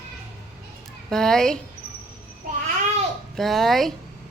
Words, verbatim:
ભાઈ ભાઈ